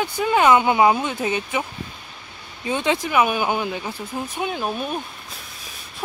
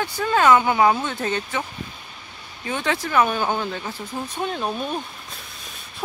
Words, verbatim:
쯤에 아마 마무리 되겠죠? 이럴 때쯤에 아마 내가 저 손이 너무